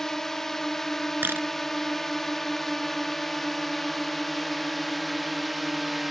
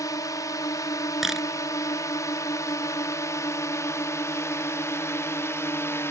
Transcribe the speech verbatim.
(no speech)